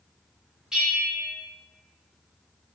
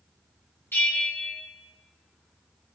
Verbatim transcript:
(no speech)